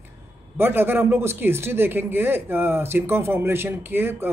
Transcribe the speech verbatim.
but अगर हम लोग उसकी हिस्ट्री देखेंगे सिमकॉम फॉर्मुलेशन के